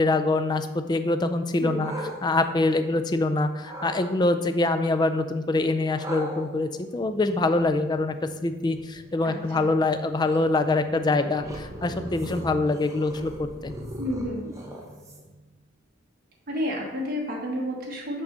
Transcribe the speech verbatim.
Dragon, নাশপাতি এগুলো তখন ছিল না। আ আপেল এগুলো ছিল না। আ এগুলো হচ্ছে গিয়ে আমি আবার নতুন করে এনে আসলে রোপণ করেছি। তো বেশ ভালো লাগে কারণ একটা স্মৃতি এবং একটা আচ্ছা। ভালো লা ভালো লাগার একটা জায়গা। আ সত্যি ভীষণ ভালো লাগে এগুলো আসলে করতে। হুম, হুম। মানে আপনাদের বাগানের মধ্যে সুন্দর